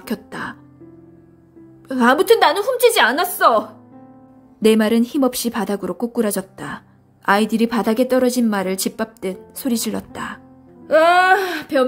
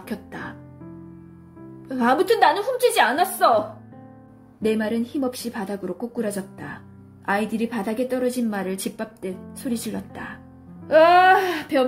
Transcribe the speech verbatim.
막혔다. 아무튼 나는 훔치지 않았어. 내 말은 힘없이 바닥으로 꼬꾸라졌다. 아이들이 바닥에 떨어진 말을 짓밟듯 소리 질렀다. 아, 변